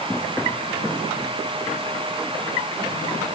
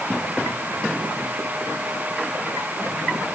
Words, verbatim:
(no speech)